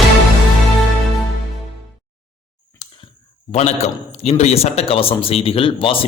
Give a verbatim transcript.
வணக்கம். இன்றைய சட்ட கவசம் செய்திகள் வாசி